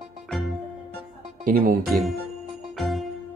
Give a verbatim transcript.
Ini mungkin.